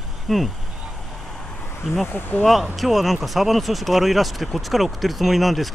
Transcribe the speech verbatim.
うん、今ここは今日はなんかサーバーの調子が悪いらしくてこっちから送ってるつもりなんですけど